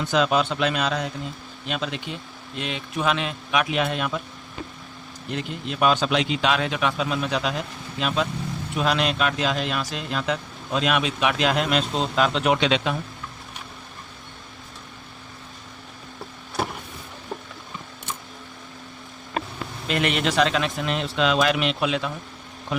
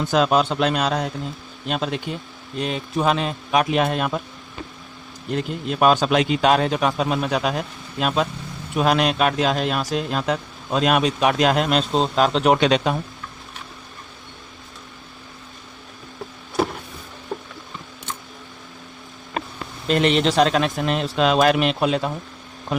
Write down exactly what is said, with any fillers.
सा power supply में आ रहा है कि नहीं। यहाँ पर देखिए ये चूहा ने काट लिया है। यहाँ पर ये देखिए ये पावर सप्लाई की तार है जो ट्रांसफार्मर में जाता है। यहाँ पर चूहा ने काट दिया है यहाँ से यहाँ तक, और यहाँ भी काट दिया है। मैं इसको तार को जोड़ के देखता हूँ। पहले ये जो सारे कनेक्शन है उसका वायर में खोल लेता हूँ।